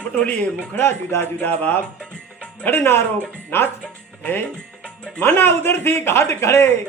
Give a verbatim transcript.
પટોલીએ મુખડા જુદા જુદા બાપ ઘડનારો નાથ હે માના ઉદરથી ઘાટ ઘડે